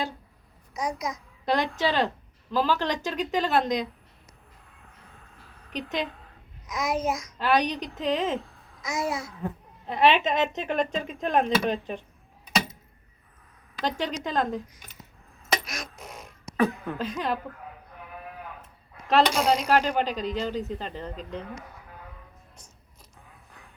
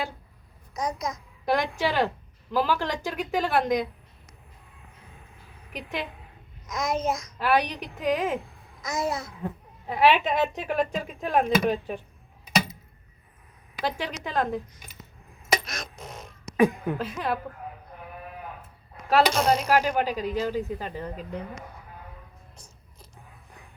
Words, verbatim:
ਕਾਕਾ ਕਲਚਰ ਮਮਾ ਕਲਚਰ ਕਿੱਥੇ ਲਗਾਉਂਦੇ ਆ ਕਿੱਥੇ ਆਇਆ ਆਇਆ ਕਿੱਥੇ ਆਇਆ ਐ ਇੱਥੇ ਕਲਚਰ ਕਿੱਥੇ ਲਾਉਂਦੇ ਕਲਚਰ ਕਲਚਰ ਕਿੱਥੇ ਲਾਉਂਦੇ ਆਪ ਕੱਲ ਪਤਾ ਨਹੀਂ ਕਾਟੇ ਪਾਟੇ ਕਰੀ ਜਾ ਰਹੀ ਸੀ ਤੁਹਾਡੇ ਨਾਲ ਕਿੱਡੇ ਨੂੰ